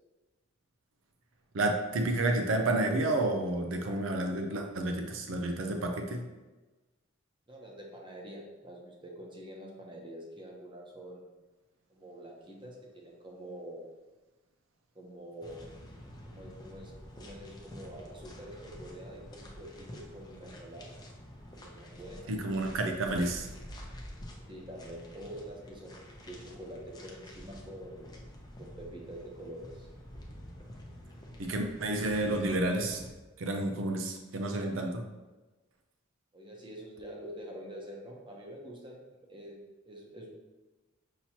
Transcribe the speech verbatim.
¿La típica galleta de panadería o de cómo me hablas de las galletas, las galletas de paquete? No, las de panadería, las que usted consigue en las panaderías, que algunas son como blanquitas, que tienen como, como, ay, ¿cómo es? ¿Cómo es? Como azúcar espolvoreada y como cuerpitos con mermelada. Muy Y buenas. como una carita feliz. Sí, también. O las que son de chocolate por encima con, con pepitas de colores. ¿Y qué me dice de los liberales, que eran comunes, que no se ven tanto? Oiga, sí, esos ya los dejaron de hacer, ¿no? A mí me gustan. eh, es, es